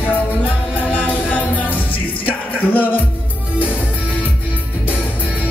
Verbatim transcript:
She's got the lover.